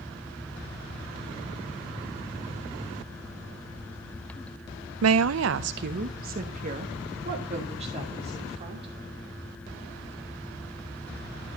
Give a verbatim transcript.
"May I ask you," said Pierre, "what village that is in front?"